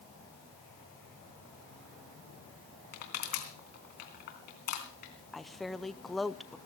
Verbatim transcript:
I fairly gloat